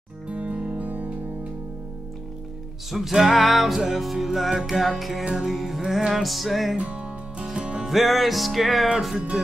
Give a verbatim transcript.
Sometimes I feel like I can't even sing. I'm very scared for this.